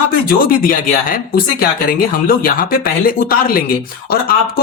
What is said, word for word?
यहाँ पे जो भी दिया गया है उसे क्या करेंगे हम लोग यहाँ पे पहले उतार लेंगे और आपको